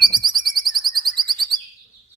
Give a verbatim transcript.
(no speech)